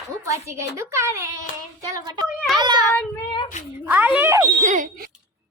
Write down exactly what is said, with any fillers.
હું પહોંચી ગઈ દુકાને. ચલો ફટાફટ. હાલો આલી